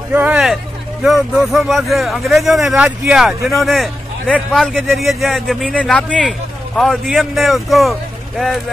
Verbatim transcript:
जो है जो दो सौ वर्ष अंग्रेजों ने राज किया, जिन्होंने लेखपाल के जरिए जमीनें नापी और डीएम ने उसको